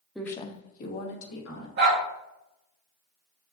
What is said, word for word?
Trusha, if you wanted to be honest.